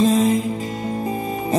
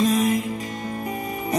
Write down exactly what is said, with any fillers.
like